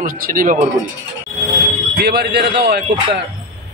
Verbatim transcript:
সেটাই ব্যবহার করি। বিয়ে বাড়িতে দাও এক কোপ্তা